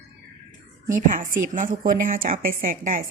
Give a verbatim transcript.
มีผ่าสีบเนาะทุกคนนะคะจะเอาไปแสกได้